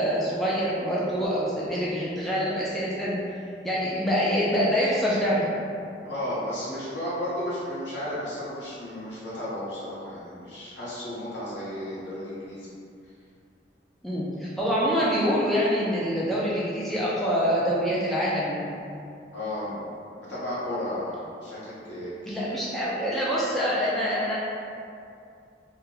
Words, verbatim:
صغير برضه أو سفير بيتغلب أساسًا، يعني بقى ي بقى ده يحصل فعلًا. آه، بس مش ب برضه مش مش عارف بس أنا مش مش باتابعه بصراحة يعني مش حاسّه متعة زي الدوري الإنجليزي. إمم، هو عمومًا بيقولوا يعني إن الدوري الإنجليزي أقوى دوريات العالم يعني. آه، متابعة كورة شكلِك لأ مش أوي، لأ بُص أنا أنا